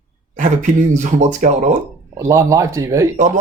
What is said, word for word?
have opinions on what's going on. On live T V. On